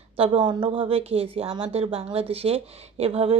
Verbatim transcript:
তবে অন্যভাবে খেয়েছি। আমাদের বাংলাদেশে এভাবে